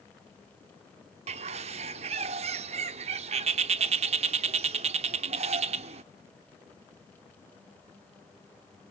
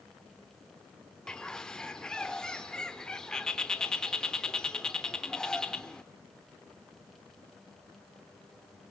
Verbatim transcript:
(no speech)